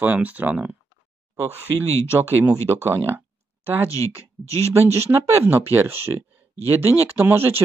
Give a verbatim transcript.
twoją stronę. Po chwili dżokej mówi do konia: Tadzik, dziś będziesz na pewno pierwszy. Jedynie kto może cię